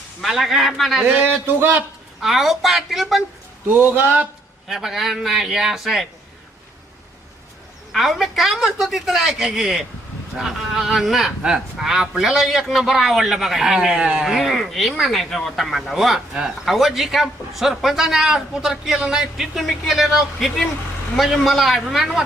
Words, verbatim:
मला काय म्हणायचं? तू गप. अहो पाटील पण तू गप. हे बघा ना हे असं आहे. अहो मी काय म्हणतो तिथं ऐका की अण्णा आपल्याला एक नंबर आवडलं बघा हे म्हणायचं होतं मला. व अहो जी काम सरपंचाने आज पुत्र केलं नाही ती तुम्ही केले राव किती म्हणजे मला अभिमान वाटतो.